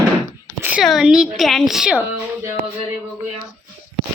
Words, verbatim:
नित्यांश उद्या वगैरे बघूया.